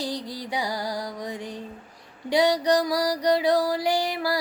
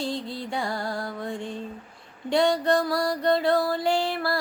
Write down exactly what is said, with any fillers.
गिदावरे डगमग डोले